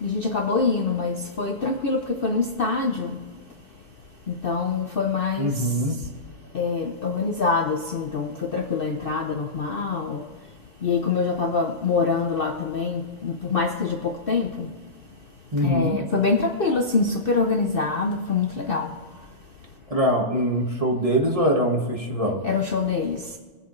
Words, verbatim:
a gente acabou indo, mas foi tranquilo, porque foi no estádio. Então foi mais uhum. é, organizado, assim, então foi tranquilo, a entrada normal. E aí, como eu já estava morando lá também, por mais que seja pouco tempo, uhum. é, foi bem tranquilo, assim, super organizado, foi muito legal. Era um show deles ou era um festival? Era um show deles.